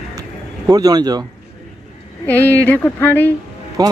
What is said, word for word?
code जानी जाओ एई ढेकुर फाड़ी